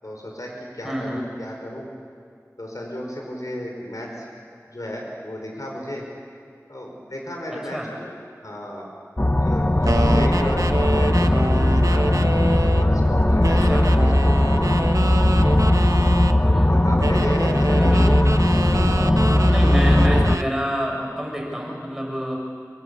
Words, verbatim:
तो सोचा कि क्या हम्म करूं हम्म क्या करूं। तो संजोग से मुझे मैथ्स जो है वो दिखा मुझे। तो देखा मैंने अच्छा। मैथ्स में। हाँ, ये एक जॉब है जिसमें मैथ्स का स्कोप है अच्छा। ज़्यादा उसमें। तो आपने देखा है क्या कभी? नहीं, मैं मैच वगैरह कम देखता हूँ, मतलब